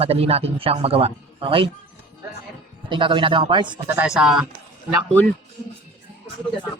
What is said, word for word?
madali natin siyang magawa. Okay? Ito yung gagawin natin mga parts. Punta tayo sa lock tool.